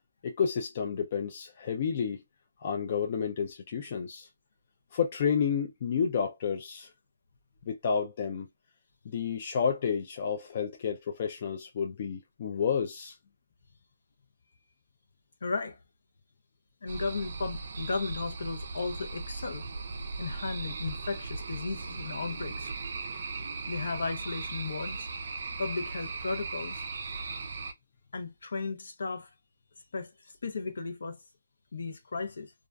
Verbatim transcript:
ecosystem depends heavily on government institutions for training new doctors. Without them, the shortage of healthcare professionals would be worse. You're right. And government, pub- government hospitals also excel in handling infectious diseases and outbreaks. They have isolation wards, public health protocols, and trained staff spe- specifically for s- these crises.